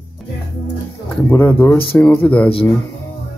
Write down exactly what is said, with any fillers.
Carburador sem novidade, né?